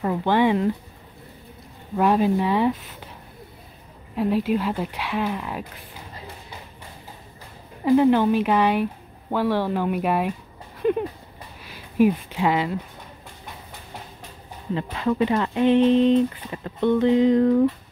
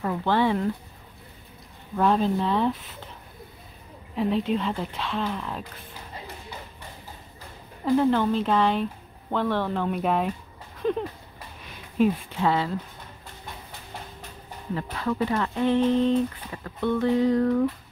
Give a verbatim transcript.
for one robin nest, and they do have the tags. And the Nomi guy, one little Nomi guy, he's ten. And the polka dot eggs, got the blue.